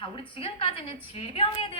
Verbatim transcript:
자, 우리 지금까지는 질병에 대한